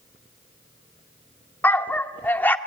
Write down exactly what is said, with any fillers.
(no speech)